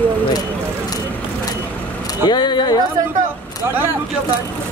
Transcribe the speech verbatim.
या या या या